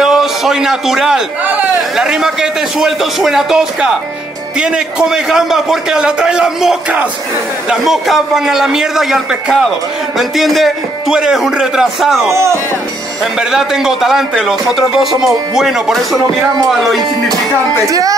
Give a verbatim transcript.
Yo soy natural. La rima que te suelto suena tosca. Tiene come gamba porque la traen las moscas. Las moscas van a la mierda y al pescado. ¿No entiendes? Tú eres un retrasado. En verdad tengo talante. Los otros dos somos buenos. Por eso no miramos a lo insignificante.